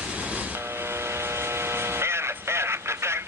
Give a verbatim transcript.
N S detected.